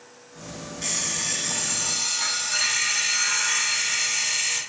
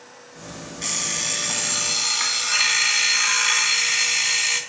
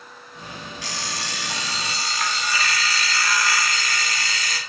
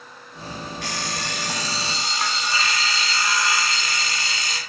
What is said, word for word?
(no speech)